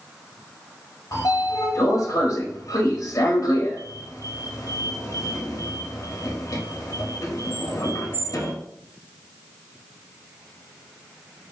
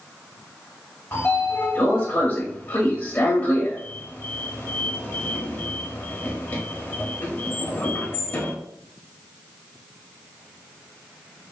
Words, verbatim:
Doors closing. Please stand clear.